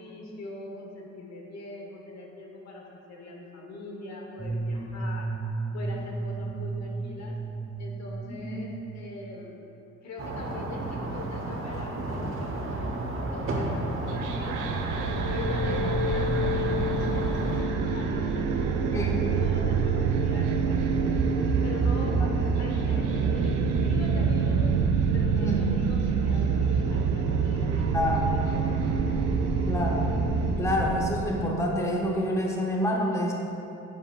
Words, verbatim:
ejercicio, consentirme bien, o tener tiempo para ofrecerle a mi familia, poder viajar, poder hacer cosas muy tranquilas. Entonces, eh, creo que también ya está como en esa fase donde puede quisiera estar, pero no, hay gente, mis amigos y amigos, pero mis amigos se quedan muy distantes, como muy distanciados de mí. Claro, claro, eso es lo importante, es lo que yo le decía a mi hermano, le decía,